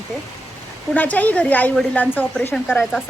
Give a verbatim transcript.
कुणाच्याही घरी आई वडिलांचं ऑपरेशन करायचं असेल